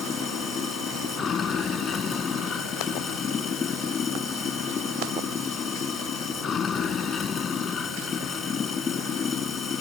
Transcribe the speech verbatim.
(no speech)